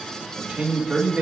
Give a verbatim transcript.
Can you thirty days